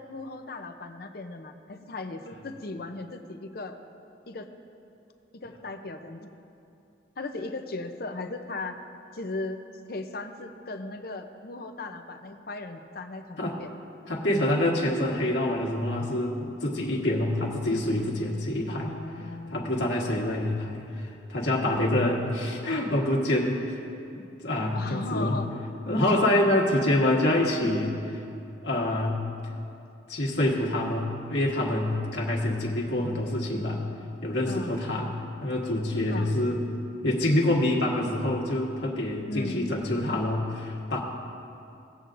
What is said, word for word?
幕后大老板那边的吗？还是他也是自己完全自己一个一个一个代表这样子？他自己一个角色，还是他其实可以算是跟那个幕后大老板那个坏人站在同一边？他变成那个全身黑道人的时候，他是自己一边哦，他自己属于自己的这一派，他不站在谁的那一派，他就要打别人弄不见啊这样子哦。然后在在主角们就要一起呃去说服他们，因为他们刚开始有经历过很多事情嘛，有认识过他，那个主角也是也经历过迷茫的时候，就特别进去拯救他咯。